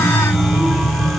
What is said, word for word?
(no speech)